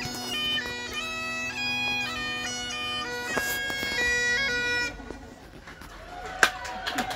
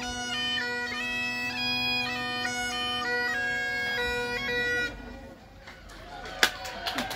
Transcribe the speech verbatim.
(no speech)